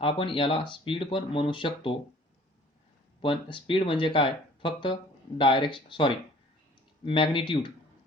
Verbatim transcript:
आपण याला स्पीड पण म्हणू शकतो. पण स्पीड म्हणजे काय, फक्त डायरेक्शन सॉरी मॅग्निट्यूड